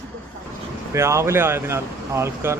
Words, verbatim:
രാവിലെ ആയതിനാൽ ആൾക്കാർ